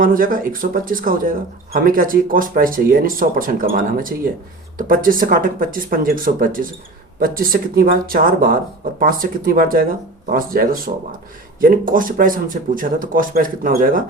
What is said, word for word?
हो जाएगा एक सौ पच्चीस का हो जाएगा। हमें क्या चाहिए, कॉस्ट प्राइस चाहिए, यानी सौ परसेंट का मान हमें चाहिए। तो पच्चीस से काटे, पच्चीस पंजे एक सौ पच्चीस, पच्चीस से कितनी बार, चार बार, और पाँच से कितनी बार जाएगा, पाँच जाएगा सौ बार। यानी कॉस्ट प्राइस हमसे पूछा था, तो कॉस्ट प्राइस कितना हो जाएगा,